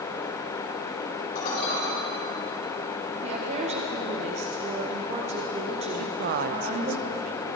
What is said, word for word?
The affairs of the Middle East were important religion and finance.